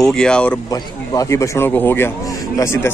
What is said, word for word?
हो गया और बाकी बछड़ों को हो गया। तो